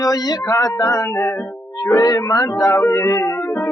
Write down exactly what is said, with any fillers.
Yo, you can't dance, Shri Mandawi.